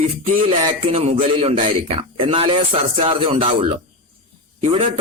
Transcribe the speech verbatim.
Fifty ലാഖിന് മുകളിൽ ഉണ്ടായിരിക്കണം, എന്നാലേ സർചാർജ് ഉണ്ടാവുള്ളൂ. ഇവിടെ